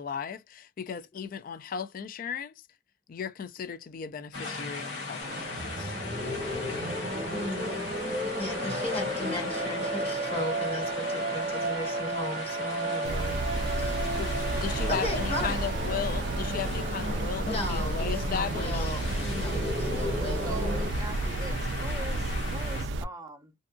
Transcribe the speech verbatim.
alive, because even on health insurance, you're considered to be a beneficiary on health Yeah, because she had dementia and her stroke, and that's what took her to the nursing home. So I don't know. Did she have Okay, any well, kind of will? Did she have any kind of will to no, be a way there's no established? will. No, there's no will. So after this, where's where's um